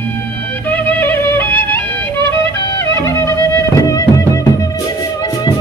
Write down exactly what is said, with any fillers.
(no speech)